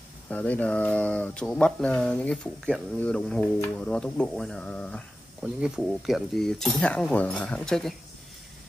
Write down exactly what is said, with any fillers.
À, đây là chỗ bắt những cái phụ kiện như đồng hồ đo tốc độ, hay là có những cái phụ kiện thì chính hãng của hãng Check ấy.